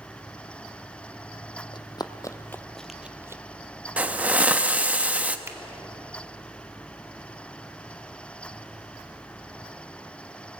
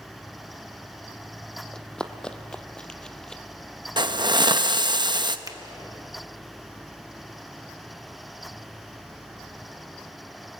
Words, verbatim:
(no speech)